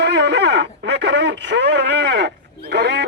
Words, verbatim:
मकरम चोर है, गरीब